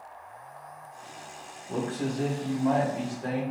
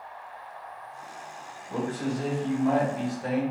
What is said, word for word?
Looks as if you might be staying